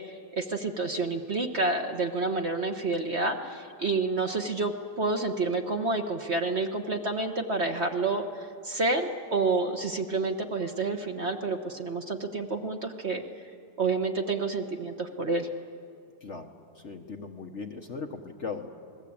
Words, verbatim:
esta situación implica de alguna manera una infidelidad y no sé si yo puedo sentirme cómoda y confiar en él completamente para dejarlo ser o si simplemente pues este es el final, pero pues tenemos tanto tiempo juntos que obviamente tengo sentimientos por él. Claro, sí, entiendo muy bien. Es algo complicado.